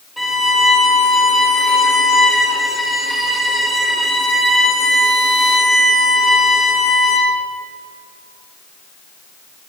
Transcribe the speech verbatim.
(no speech)